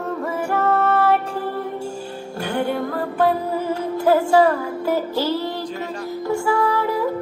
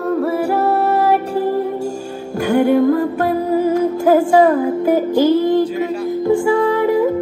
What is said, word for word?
मराठी धर्म पंथ जात एक जाण